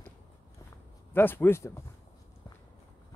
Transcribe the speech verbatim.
That's wisdom.